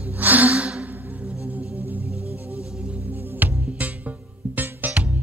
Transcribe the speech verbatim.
(no speech)